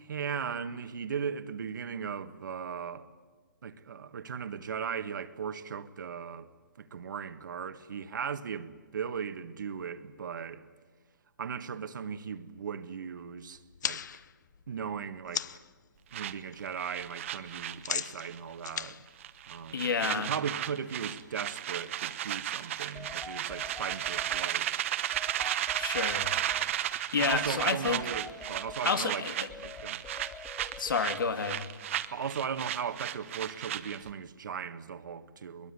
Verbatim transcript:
And he did it at the beginning of uh, like uh, Return of the Jedi. He like force choked the like Gamorrean guards. He has the ability to do it, but I'm not sure if that's something he would use, like knowing like him being a Jedi and like trying to be light side and all that. Um, yeah. He probably could if he was desperate to do something, if he was like fighting for his life. Sure. Yeah. Also, so I, I think. Know, also, I also, know, like, sorry, go ahead. Also, I don't know how effective a force choke would be on something as giant as the Hulk, too.